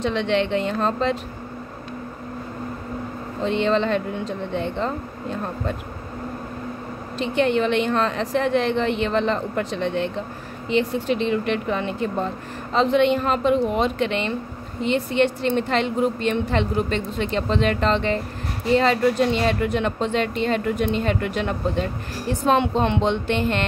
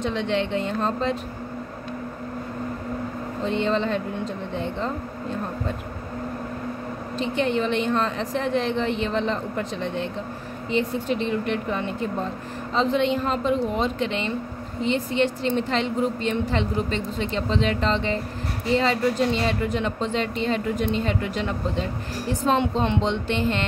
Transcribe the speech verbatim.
चला जाएगा यहाँ पर और ये वाला हाइड्रोजन चला जाएगा यहाँ पर। ठीक है, ये वाला यहाँ ऐसे आ जाएगा, ये वाला ऊपर चला जाएगा ये सिक्सटी डिग्री रोटेट कराने के बाद। अब ज़रा यहाँ पर गौर करें, ये C H three methyl group, ये मिथाइल ग्रुप एक दूसरे के अपोजिट आ गए। ये हाइड्रोजन ये हाइड्रोजन अपोजिट, ये हाइड्रोजन ये हाइड्रोजन अपोजिट। इस फॉर्म को हम बोलते हैं